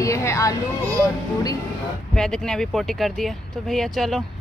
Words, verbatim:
ये है आलू और पूड़ी। वैदिक ने अभी पोटी कर दिया तो भैया चलो